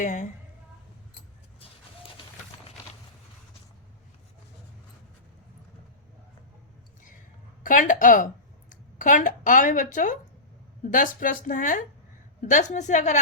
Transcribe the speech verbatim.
खंड अ, खंड अ में बच्चों दस प्रश्न है। दस में से अगर